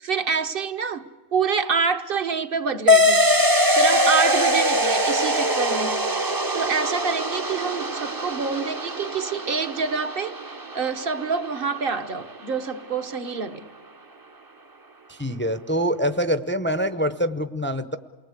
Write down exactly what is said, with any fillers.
फिर ऐसे ही ना पूरे आठ तो यहीं पे बज गए थे। फिर हम आठ बजे निकले इसी चक्कर में। तो ऐसा करेंगे कि हम सबको बोल देंगे कि किसी एक जगह पे अ, सब लोग वहाँ पे आ जाओ, जो सबको सही लगे। ठीक है, तो ऐसा करते हैं मैं ना एक व्हाट्सएप ग्रुप बना लेता हूँ।